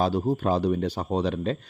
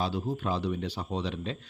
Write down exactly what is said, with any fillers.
പ്രാതുഹു, പ്രാതുവിൻ്റെ സഹോദരൻ്റെ